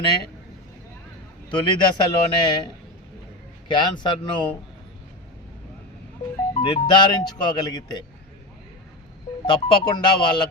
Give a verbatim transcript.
తొలి దశలోనే క్యాన్సర్ను నిర్ధారించుకోగలిగితే తప్పకుండా వాళ్ళకు